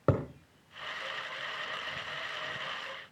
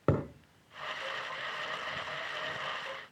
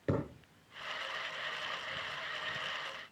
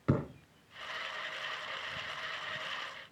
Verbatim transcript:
(no speech)